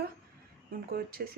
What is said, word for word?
उनको अच्छे से